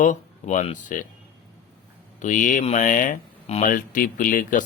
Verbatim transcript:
One से। तो ये मैं मल्टीप्लिकेशन